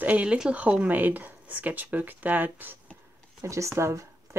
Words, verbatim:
a little homemade sketchbook that I just love.